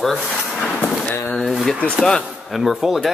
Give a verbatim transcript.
and get this done. And we're full of gas.